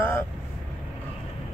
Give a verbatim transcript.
up.